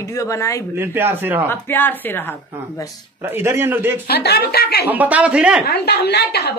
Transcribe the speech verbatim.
Video बनाई प्यार से रहा, अब प्यार से रहा। हाँ। बस इधर ये देख हम बतावत ही ना, हम ना कहा